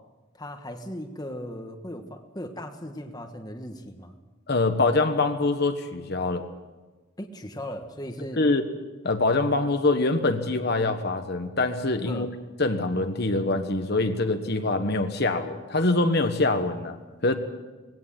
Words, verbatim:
它还是一个会有发会有大事件发生的日期吗？呃，宝江帮夫说取消了。哎，取消了，所以是是呃，宝江帮夫说原本计划要发生，但是因为政党轮替的关系，所以这个计划没有下文。他是说没有下文啊，可是